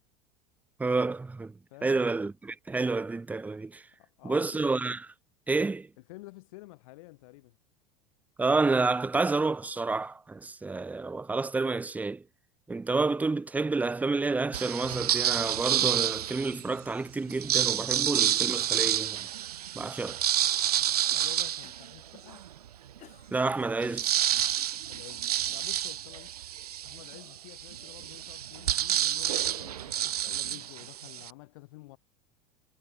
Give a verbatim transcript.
اه. فاهم. حلوة ال- حلوة دي الدخلة دي. اه بص هو الفيلم ايه. الفيلم ده في السينما حاليا تقريبا. اه انا كنت عايز اروح الصراحة، بس آه، هو خلاص تقريبا اتشال. انت بقى بتقول بتحب الافلام اللي هي الاكشن وسط دي، انا برضه الفيلم اللي اتفرجت عليه كتير جدا وبحبه الفيلم الخلية، بعشقه. الخلية ده كان بتاع احمد السقا. لا احمد عز. احمد عز. لا بص هو الصراحه بص، احمد عز فيه افلام كده برضه ايه تقعد تمل فيه، لان هو ايه، اولاد رزق ودخل عمل كذا فيلم ورا